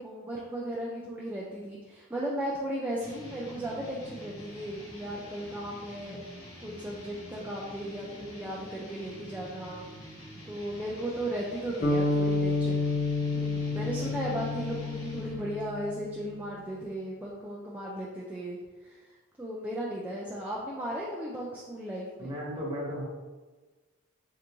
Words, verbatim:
Homework वगैरह की थोड़ी रहती थी। मतलब मैं थोड़ी वैसे ही मेरे को ज़्यादा टेंशन रहती थी कि यार कल काम है, कुछ सब्जेक्ट का काम दे दिया तो तुम याद करके लेके जाना। तो मेरे को तो रहती तो थी यार थोड़ी टेंशन। मैंने सुना है बाकी लोग भी थोड़ी बढ़िया ऐसे चिल मारते थे, बंक वंक मार लेते थे। तो मेरा नहीं था ऐसा। आपने मारा है कभी बंक स्कूल लाइफ में? मैं तो मैं तो